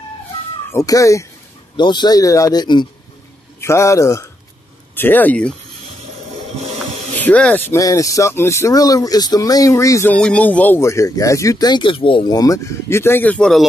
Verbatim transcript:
Okay, don't say that I didn't try to tell you. Stress, man, is something. It's the really, it's the main reason we move over here, guys. You think it's for a woman. You think it's for the